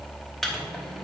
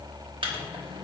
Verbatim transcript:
(no speech)